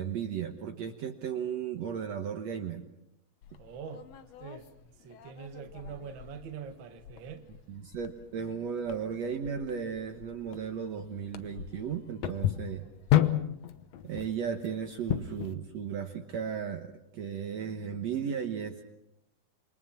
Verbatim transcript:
Nvidia, porque es que este es un ordenador gamer. Oh, este, si tienes aquí una buena máquina me parece, ¿eh? Este es un ordenador gamer del modelo dos mil veintiuno, entonces ella tiene su, su, su gráfica que es Nvidia y es